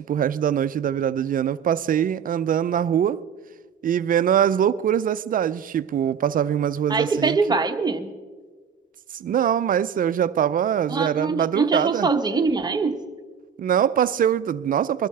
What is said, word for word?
pro resto da noite da virada de ano, eu passei andando na rua e vendo as loucuras da cidade. Tipo, eu passava em umas ruas Ai, que assim. bad vibe. Não, mas eu já tava, já Ah, era não, não te achou madrugada. sozinho demais? Não, eu passei. o- Nossa, eu passei